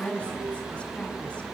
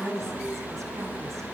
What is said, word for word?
Alles ist aus Purpose.